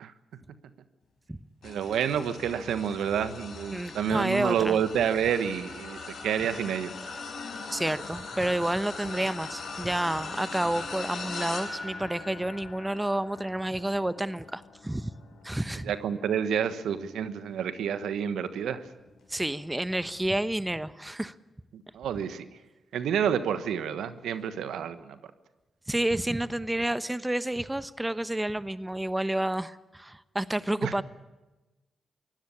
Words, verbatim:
Pero bueno, pues, ¿qué le hacemos, verdad? Mm, no También hay de uno los otra, voltea a ver y y dice: "¿Qué haría sin ellos?". cierto, pero igual no tendría más. Ya acabó por ambos lados, mi pareja y yo, ninguno de los dos vamos a tener más hijos de vuelta nunca. Ya con tres ya es suficientes energías ahí invertidas. Sí, energía y dinero. Oh, di sí. El dinero de por sí, ¿verdad? Siempre se va a alguna parte. Sí, si no tendría, si no tuviese hijos, creo que sería lo mismo. Igual iba a estar preocupada